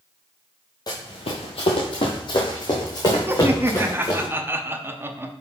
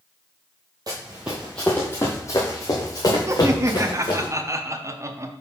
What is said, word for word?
(no speech)